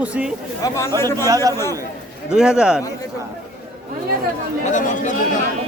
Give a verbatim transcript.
দুই হাজার